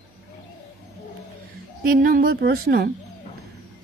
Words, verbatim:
তিন নম্বর প্রশ্ন,